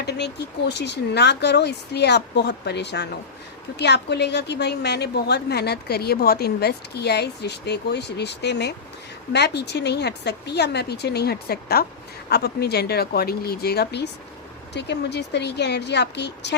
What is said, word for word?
काटने की कोशिश ना करो, इसलिए आप बहुत परेशान हो, क्योंकि आपको लगेगा कि भाई मैंने बहुत मेहनत करी है, बहुत इन्वेस्ट किया है इस रिश्ते को, इस रिश्ते में मैं पीछे नहीं हट सकती या मैं पीछे नहीं हट सकता। आप अपनी जेंडर अकॉर्डिंग लीजिएगा प्लीज़, ठीक है। मुझे इस तरीके की एनर्जी आपकी